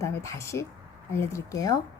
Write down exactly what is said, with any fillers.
다음에 다시 알려드릴게요.